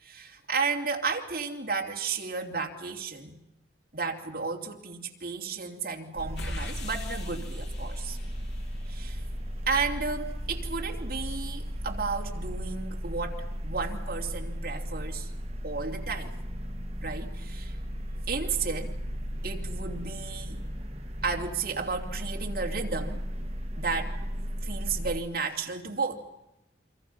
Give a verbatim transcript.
And I think that a shared vacation that would also teach patience and compromise, but in a good way, of course. And um, it wouldn't be about doing what one person prefers all the time, right? Instead, it would be, I would say, about creating a rhythm that feels very natural to both.